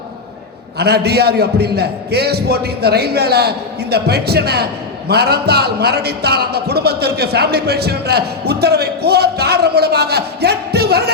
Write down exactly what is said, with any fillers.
ஆனா டிஆர்யூ அப்படி இல்லை. கேஸ் போட்டு இந்த ரயில் வேலை இந்த பென்ஷனை மறந்தால் மரணித்தால் அந்த குடும்பத்திற்கு ஃபேமிலி பென்ஷன் என்ற உத்தரவை கோர்ட் ஆர்டர் மூலமாக எட்டு வருடம்